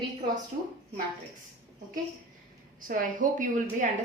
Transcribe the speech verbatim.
three cross two matrix. Okay, so I hope you will be understanding